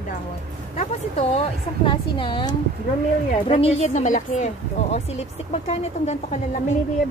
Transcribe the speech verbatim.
Dahon. Tapos ito, isang klase ng bromeliad. Bromeliad na malaki. Oo, si lipstick. Magkano itong ganito kalalaki?